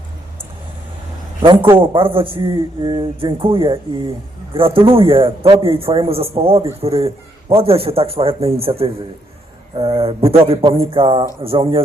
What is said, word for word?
Romku, bardzo Ci dziękuję i gratuluję Tobie i Twojemu zespołowi, który podjął się tak szlachetnej inicjatywy budowy pomnika żołnierzy.